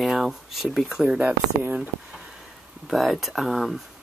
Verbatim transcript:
now. Should be cleared up soon. But um,